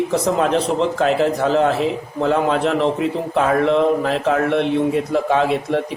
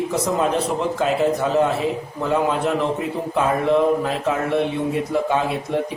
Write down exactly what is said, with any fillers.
कसं माझ्यासोबत काय काय झालं आहे, मला माझ्या नोकरीतून काढलं नाही काढलं, लिहून घेतलं का घेतलं, ती